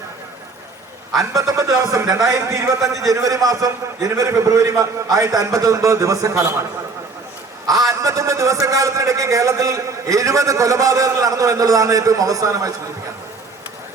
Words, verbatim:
അൻപത്തൊമ്പത് ദിവസം രണ്ടായിരത്തി ഇരുപത്തി അഞ്ച് ജനുവരി മാസം ജനുവരി ഫെബ്രുവരി ആയിട്ട് അൻപത്തി ഒൻപത് ദിവസക്കാലമാണ്. ആ അൻപത്തൊമ്പത് ദിവസക്കാലത്തിനിടയ്ക്ക് കേരളത്തിൽ എഴുപത് കൊലപാതകങ്ങൾ നടന്നു എന്നുള്ളതാണ് ഏറ്റവും അവസാനമായി സൂചിപ്പിക്കുന്നത്.